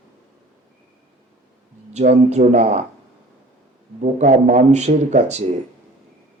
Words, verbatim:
যন্ত্রণা বোকা মানুষের কাছে